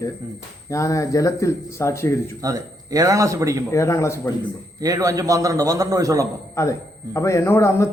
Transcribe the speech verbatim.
ഞാൻ ജലത്തിൽ സാക്ഷീകരിച്ചു. അതെ, ഏഴാം ക്ലാസ്സിൽ പഠിക്കുമ്പോൾ ഏഴാം ക്ലാസ്സിൽ പഠിക്കുമ്പോൾ ഏഴും അഞ്ചും പന്ത്രണ്ട് പന്ത്രണ്ട് വയസ്സുള്ളപ്പോൾ. അതെ, അപ്പോൾ എന്നോട് അന്ന്